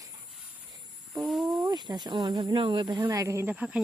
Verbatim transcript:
โอ้ยแต่สะอ่อนพี่น้องเว้ยไปทางใดก็เห็นแต่พัก